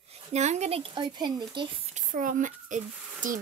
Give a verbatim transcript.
Now I'm going to open the gift from Dima.